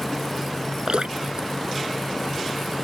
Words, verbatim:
(no speech)